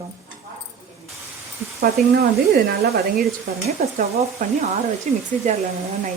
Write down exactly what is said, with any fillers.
இப்போ பார்த்திங்கன்னா வந்து இது நல்லா வதங்கிடுச்சு பாருங்கள். இப்போ ஸ்டவ் ஆஃப் பண்ணி ஆற வச்சு மிக்ஸி ஜாரில் நல்லா